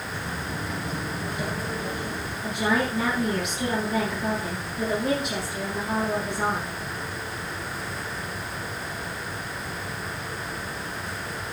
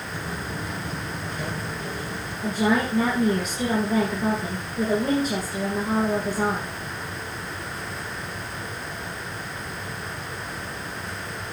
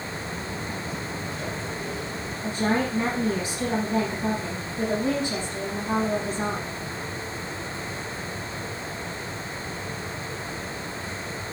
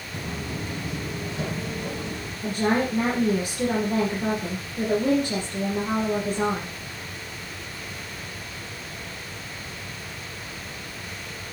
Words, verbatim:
A giant mountaineer stood on the bank above him, with a Winchester in the hollow of his arm.